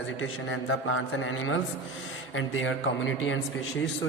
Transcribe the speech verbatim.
vegetation and the plants and animals and their community and species. So